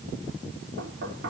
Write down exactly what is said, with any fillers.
(no speech)